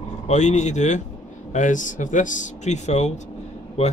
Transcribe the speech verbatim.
All you need to do is have this pre-filled